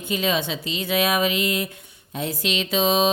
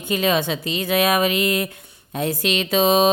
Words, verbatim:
अखिल सती जयावरी ऐसी तो